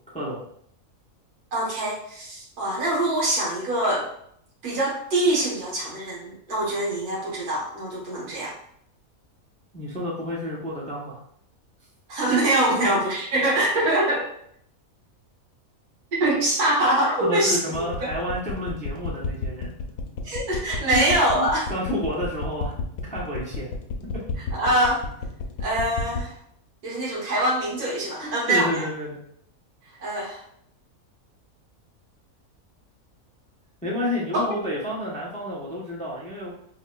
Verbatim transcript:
克。OK， 哇，那如果我想一个比较地域性比较强的人，那我觉得你应该不知道，那我就不能这样。你说的不会是郭德纲吧？没有没有，不是。啥？或者是什么台湾政论节目的那些人？没有啊。刚出国的时候看过一些。啊，呃，就是那种台湾名嘴是吧？啊，没有没有。对对对。呃。没关系，你问我北方的、南方的，我都知道，因为